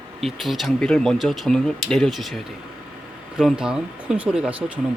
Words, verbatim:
이 두 장비를 먼저 전원을 내려주셔야 돼요. 그런 다음 콘솔에 가서 전원